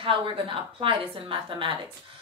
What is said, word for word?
how we're going to apply this in mathematics.